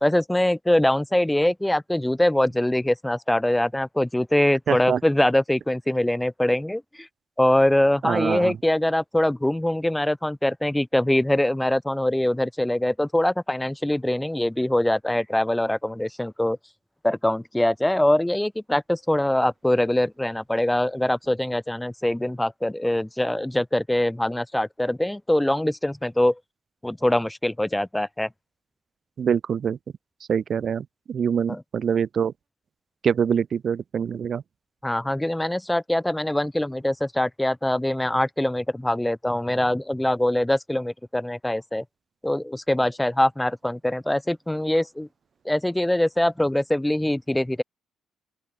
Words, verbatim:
बस इसमें एक डाउन साइड ये है कि आपके जूते बहुत जल्दी घिसना स्टार्ट हो जाते हैं, आपको जूते थोड़ा फिर ज्यादा फ्रीक्वेंसी में लेने पड़ेंगे। और अ, हाँ ये है हाँ कि अगर आप थोड़ा घूम घूम के मैराथन करते हैं कि कभी इधर मैराथन हो रही है उधर चले गए, तो थोड़ा सा फाइनेंशियली ड्रेनिंग ये भी हो जाता है, ट्रैवल और अकोमोडेशन को अगर काउंट किया जाए। और यही है कि प्रैक्टिस थोड़ा आपको रेगुलर रहना पड़ेगा। अगर आप सोचेंगे अचानक से एक दिन भाग कर अ, ज- जग करके भागना स्टार्ट कर दें तो लॉन्ग डिस्टेंस में तो वो थोड़ा मुश्किल हो जाता है। बिल्कुल बिल्कुल सही कह रहे हैं आप। ह्यूमन मतलब ये तो कैपेबिलिटी पे डिपेंड करेगा। हाँ हाँ, क्योंकि मैंने स्टार्ट किया था, मैंने वन किलोमीटर से स्टार्ट किया था, अभी मैं आठ किलोमीटर भाग लेता हूँ, मेरा अगला गोल है दस किलोमीटर करने का ऐसे। तो उसके बाद शायद हाफ मैराथन करें, तो ऐसे ये ऐसी चीज़ है जैसे आप प्रोग्रेसिवली ही धीरे धीरे